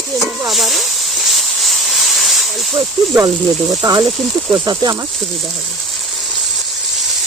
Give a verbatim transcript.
কষিয়ে নেবো। আবারও অল্প একটু জল দিয়ে দেবো, তাহলে কিন্তু কষাতে আমার সুবিধা হবে।